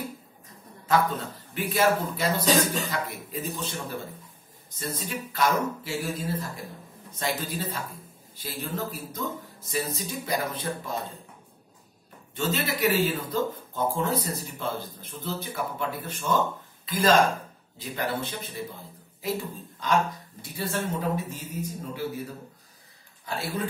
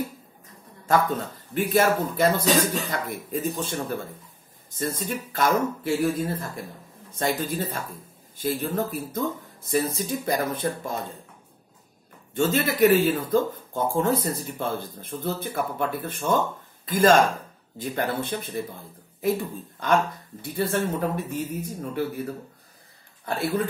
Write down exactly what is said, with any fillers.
থাকতো না। Be careful, কেন সেন্সিটিভ থাকে এদি কোশ্চেন হতে পারে। সেন্সিটিভ কারণ ক্যারিওজিনে থাকে না, সাইটোজিনে থাকে, সেই জন্য কিন্তু সেন্সিটিভ প্যারামিটার পাওয়া যায়। যদি এটা ক্যারিওজিন হতো কখনোই সেন্সিটিভ পাওয়া যেত না, শুধু হচ্ছে কাপা পার্টিকেল সহ কিলার যে প্যারামিটার সেটাই পাওয়া যেত। এইটুকুই, আর ডিটেলস আমি মোটামুটি দিয়ে দিয়েছি, নোটেও দিয়ে দেবো। আর এগুলো